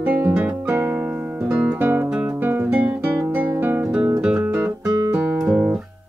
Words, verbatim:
(no speech)